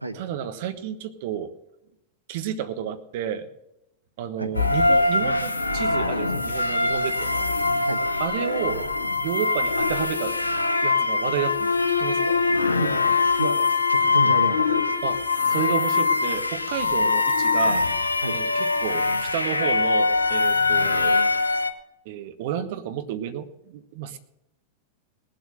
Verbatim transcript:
はい。ただなんか最近ちょっと気づいたことがあって、あの、はい。日本日本の地図あるじゃないですか、日本の日本列島の。はい。あれをヨーロッパに当てはめたやつが話題だったんですよ。知ってますか？いや、いや、ちょっと存じ上げなかったです。あ、それが面白くて、北海道の位置が、はい。えー、結構北の方の、えっと、えー、オランダとかもっと上の、まあ、